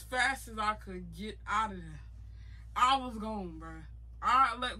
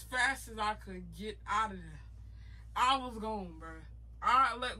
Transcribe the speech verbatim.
as fast as I could get out of there. I was gone, bro. I like